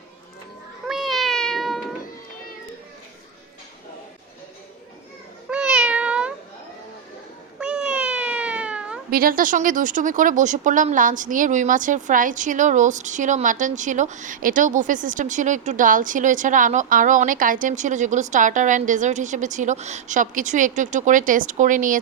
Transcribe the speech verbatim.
বিড়ালটার সঙ্গে দুষ্টুমি করে বসে পড়লাম লাঞ্চ নিয়ে। রুই মাছের ফ্রাই ছিল, রোস্ট ছিল, মাটন ছিল, এটাও বুফে সিস্টেম ছিল, একটু ডাল ছিল, এছাড়া আরও অনেক আইটেম ছিল যেগুলো স্টার্টার অ্যান্ড ডেজার্ট হিসেবে ছিল। সব কিছু একটু একটু করে টেস্ট করে নিয়ে